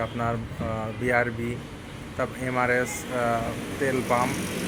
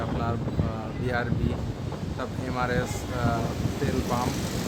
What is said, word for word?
আপনার বিআরবি, তারপর এমআরএস তেল পাম্প,